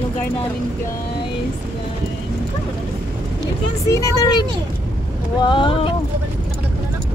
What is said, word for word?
Lugar namin guys. Yan. You can see na the ring. Wow.